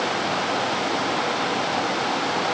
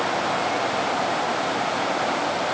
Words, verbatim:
(no speech)